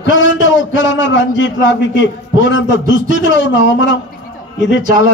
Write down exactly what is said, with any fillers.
ఒక్కడంటే ఒక్కడన్నా రంజీ ట్రాఫీకి పోనంత దుస్థితిలో ఉన్నామా మనం? ఇది చాలా